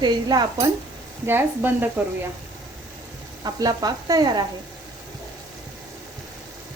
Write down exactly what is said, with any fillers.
स्टेजला आपण गॅस बंद करूया. आपला पाक तयार आहे.